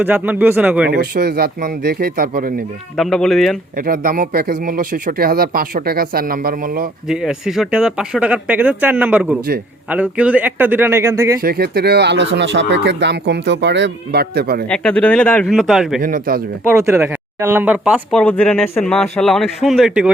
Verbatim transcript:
জাতমান বিবেচনা করে নেবে, অবশ্যই জাতমান দেখেই তারপরে নেবে। দামটা বলে দিয়েন। এটার দামও প্যাকেজ মূল্য ছেষট্টি হাজার পাঁচশো টাকা, চার নাম্বার মূল্য। জি, ছেষট্টি হাজার পাঁচশো টাকার প্যাকেজের চার নাম্বার গরু। জি, আর কেউ যদি একটা দুইটা নেয় এখান থেকে সেক্ষেত্রে আলোচনা সাপেক্ষে দাম কমতেও পারে, বাড়তে পারে। একটা দুইটা নিলে দামের ভিন্নতা আসবে, ভিন্নতা আসবে। পরবর্তীতে দেখেন নাম্বার পাঁচ পর্বত যেটা নিয়ে আসছেন, মাশাআল্লাহ অনেক সুন্দর একটি গরু।